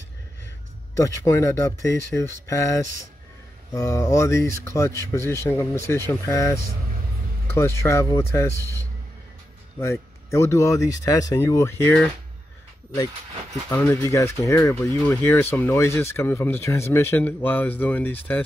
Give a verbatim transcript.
touch point adaptations pass, uh, all these clutch position compensation pass, clutch travel tests. Like, it will do all these tests, and you will hear, like, I don't know if you guys can hear it, but you will hear some noises coming from the transmission while it's doing these tests.